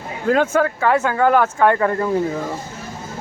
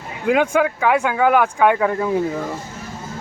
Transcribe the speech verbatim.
विनोद sir, काय सांगाल, आज काय कार्यक्रम घेण्यात आला?